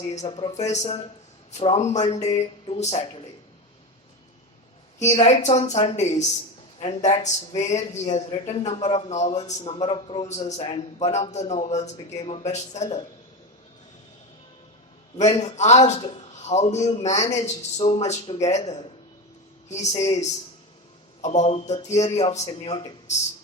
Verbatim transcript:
He is a professor from Monday to Saturday. He writes on Sundays, and that's where he has written number of novels, number of proses, and one of the novels became a bestseller. When asked, how do you manage so much together? He says about the theory of semiotics.